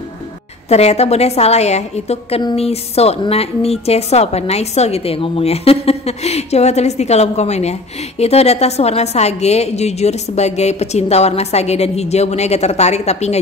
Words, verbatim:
Ternyata Bunda salah ya, itu keniso, na, niceso apa, naiso gitu ya ngomongnya. Coba tulis di kolom komen ya. Itu ada tas warna sage, jujur sebagai pecinta warna sage dan hijau Bunda agak tertarik tapi nggak